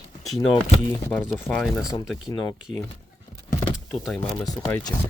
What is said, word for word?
Kinoki, bardzo fajne są te kinoki. Tutaj mamy, słuchajcie,